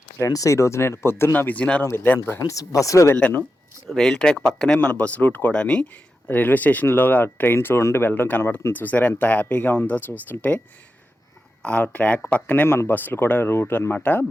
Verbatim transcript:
Friends ఈరోజు నేను పొద్దున్న విజయనగరం వెళ్ళాను ఫ్రెండ్స్. బస్సులో వెళ్ళాను. రైల్ ట్రాక్ పక్కనే మన బస్సు రూట్ కూడా. రైల్వే స్టేషన్లో ఆ ట్రైన్ చూడండి వెళ్ళడం కనబడుతుంది. చూసారా ఎంత హ్యాపీగా ఉందో చూస్తుంటే. ఆ ట్రాక్ పక్కనే మన బస్సులు కూడా రూట్ అనమాట.